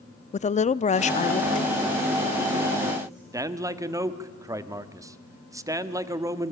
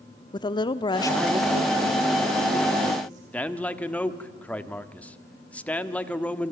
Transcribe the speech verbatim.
with a little brush Arnold... "Stand like an oak," cried Marcus. "Stand like a Roman